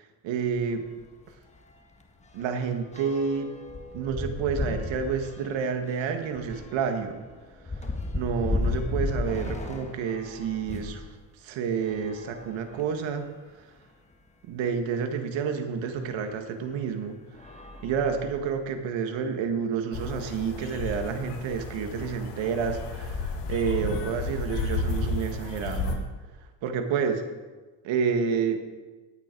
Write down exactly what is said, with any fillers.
Eh, la gente no se puede saber si algo es real de alguien o si es plagio. No, no se puede saber como que si es, se sacó una cosa de inteligencia artificial o si fue un texto que redactaste tú mismo. Y yo la verdad es que yo creo que pues eso, el, el, los usos así que se le da a la gente de escribir tesis enteras eh, o cosas así, no, yo eso ya es un uso muy exagerado. Porque pues, eh,